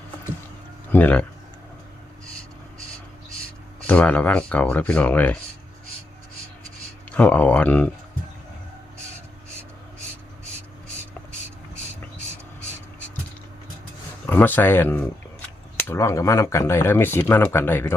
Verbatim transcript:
นี่แหละแต่ว่าระวังเก่าแล้วพี่น้องเลยเขาเอาอันเอามาใส่อันตัวร่องกับมานำกันได้แล้วมีสีมานำกันได้พี่น้อง